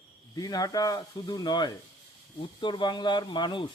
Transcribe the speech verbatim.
দিনহাটা শুধু নয়, উত্তর বাংলার মানুষ